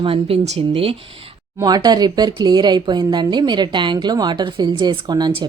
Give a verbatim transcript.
అనిపించింది. Motor repair clear అయిపోయిందండి, మీరు ట్యాంక్లో వాటర్ ఫిల్ చేసుకోండి అని చెప్పి